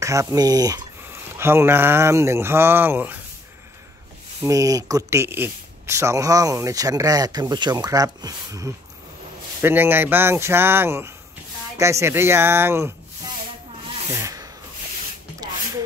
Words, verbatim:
ครับมีห้องน้ำหนึ่งห้องมีกุฏิอีกสองห้องในชั้นแรกท่านผู้ชมครับเป็นยังไงบ้างช่างใกล้เสร็จหรือยัง